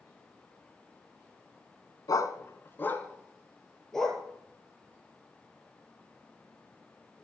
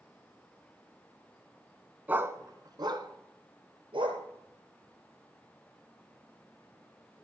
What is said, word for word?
(no speech)